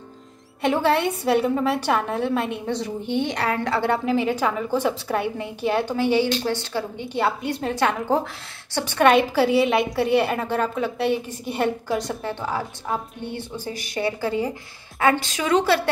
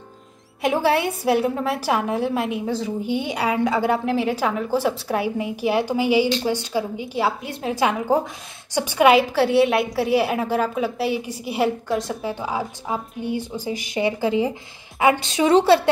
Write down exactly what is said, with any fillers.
Hello guys, welcome to my channel. My name is Ruhi and अगर आपने मेरे channel को सब्सक्राइब नहीं किया है तो मैं यही रिक्वेस्ट करूँगी कि आप प्लीज़ मेरे चैनल को सब्सक्राइब करिए, लाइक करिए एंड अगर आपको लगता है ये किसी की हेल्प कर सकता है तो आज आप प्लीज़ उसे शेयर करिए। एंड शुरू करते